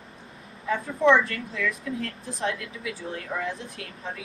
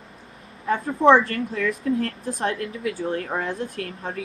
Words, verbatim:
After foraging, players can decide individually or as a team how to